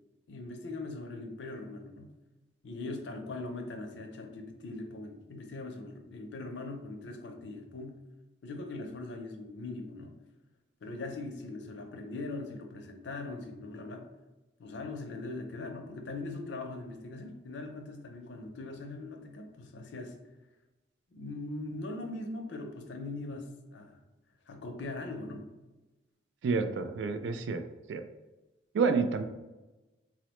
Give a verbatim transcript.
Investígame sobre el Imperio Romano, ¿no? Y ellos tal cual lo metan hacia ChatGPT y le pongan, investígame sobre el Imperio Romano con tres cuartillas, pum. Pues yo creo que el esfuerzo ahí es mínimo, ¿no? Pero ya si, si se lo aprendieron, si lo presentaron, si bla, bla, bla, pues algo se les debe de quedar, ¿no? Porque también es un trabajo de investigación. Al final de cuentas, también cuando tú ibas a la biblioteca, pues hacías, mmm, no lo mismo, pero pues también ibas a, a copiar algo, ¿no? Cierto, eh, es cierto, cierto. Y bueno, y tam-